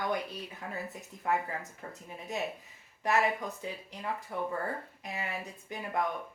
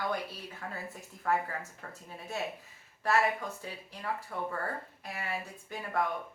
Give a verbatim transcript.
how I ate one hundred sixty-five grams of protein in a day. That I posted in October, and it's been about